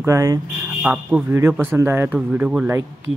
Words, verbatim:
है। आपको वीडियो पसंद आया तो वीडियो को लाइक कीजिए।